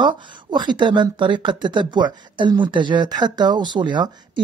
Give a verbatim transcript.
وختاما طريقة تتبع المنتجات حتى وصولها